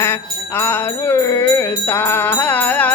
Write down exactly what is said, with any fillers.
அருள் தா